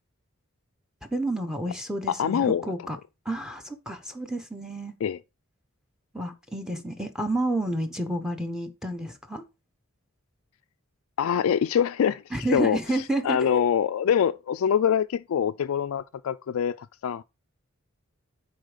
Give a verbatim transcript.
食べ物が美味しそうであ、あすね、まおうが福岡。取れる。ああ、そっか、そうですね。ええ。わ、いいですね。え、あまおうのいちご狩りに行ったんですか？ ああ、いや、一応はないですけども、あの、でも、そのぐらい結構お手頃な価格でたくさん